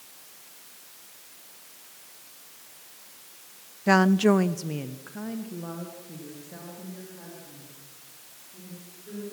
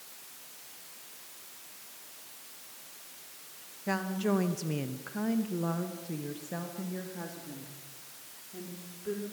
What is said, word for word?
John joins me in kind love to yourself and your husband, and brings